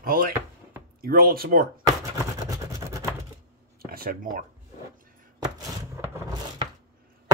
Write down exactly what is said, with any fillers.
Hold it. You roll it some more. I said more.